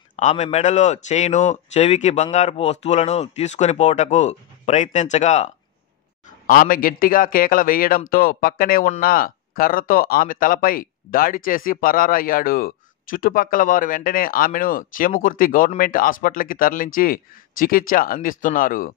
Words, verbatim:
ఆమె మెడలో చైను, చెవికి బంగారపు వస్తువులను తీసుకొని పోవటకు ప్రయత్నించగా ఆమె గట్టిగా కేకలు వేయడంతో పక్కనే ఉన్న కర్రతో ఆమె తలపై దాడి చేసి పరారయ్యాడు. చుట్టుపక్కల వారు వెంటనే ఆమెను చేమకుర్తి గవర్నమెంట్ హాస్పిటల్కి తరలించి చికిత్స అందిస్తున్నారు.